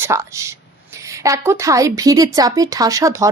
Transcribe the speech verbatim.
ঠাস। এক কথায় ভিড়ের চাপে ঠাসা ধর